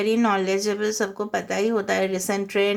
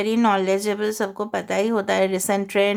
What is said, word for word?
very knowledgeable, सबको पता ही होता है रिसेंट ट्रेंड